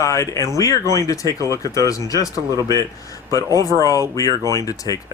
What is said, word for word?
And we are going to take a look at those in just a little bit, but overall we are going to take